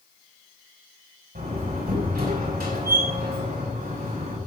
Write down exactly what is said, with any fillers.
(no speech)